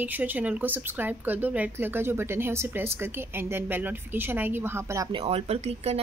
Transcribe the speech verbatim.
Make sure channel को subscribe कर दो। रेड कलर का जो बटन है उसे प्रेस करके एंड देन बेल नोटिफिकेशन आएगी, वहाँ पर आपने ऑल पर क्लिक करना है।